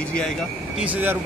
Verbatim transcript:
जी आएगा तीस हजार